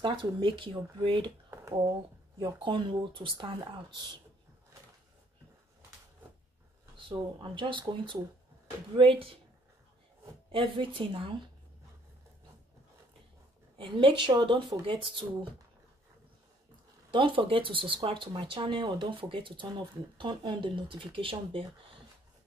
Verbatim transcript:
that will make your braid or your cornrow to stand out. So I'm just going to braid everything now, and make sure don't forget to don't forget to subscribe to my channel, or don't forget to turn off turn on the notification bell